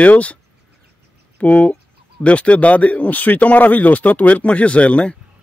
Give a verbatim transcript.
Deus por Deus ter dado um filho tão maravilhoso, tanto ele como a Gisele, né?